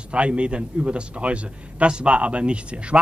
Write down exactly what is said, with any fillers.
Drei Metern über das Gehäuse. Das war aber nicht sehr schwach.